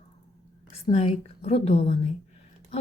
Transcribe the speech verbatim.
Снейк родований.